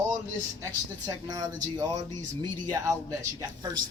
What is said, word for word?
all this extra technology, all these media outlets. You got First